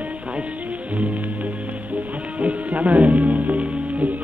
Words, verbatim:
Nice. Nice summer.